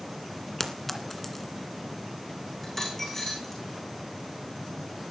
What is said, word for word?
(no speech)